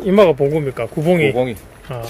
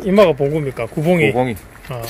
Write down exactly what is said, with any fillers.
인마가 봉구입니까? 구봉이? 구봉이. 아.